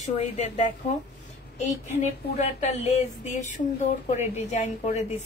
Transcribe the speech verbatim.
শোয়েদের দেখো এইখানে পুরাটা লেস দিয়ে সুন্দর করে ডিজাইন করে দিছে।